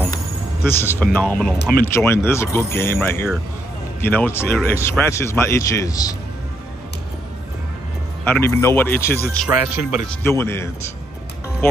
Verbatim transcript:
This is phenomenal. I'm enjoying this. This is a good game right here. You know, it's, it, it scratches my itches. I don't even know what itches it's scratching, but it's doing it.